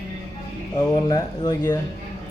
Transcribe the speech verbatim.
അതുപോലെ നോക്കിയാൽ